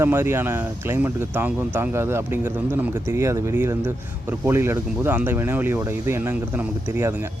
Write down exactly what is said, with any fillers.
இந்த மாதிரியான கிளைமேட்டுக்கு தாங்கும் தாங்காது அப்படிங்கிறது வந்து நமக்கு தெரியாது. வெளியிலேருந்து ஒரு கோழியில் எடுக்கும்போது அந்த வினைவெளியோட இது என்னங்கிறது நமக்கு தெரியாதுங்க.